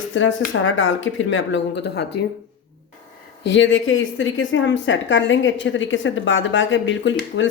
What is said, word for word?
इस तरह से सारा डाल के फिर मैं आप लोगों को दिखाती हूँ। ये देखिए इस तरीके से हम सेट कर लेंगे अच्छे तरीके से, दबा दबा के बिल्कुल इक्वल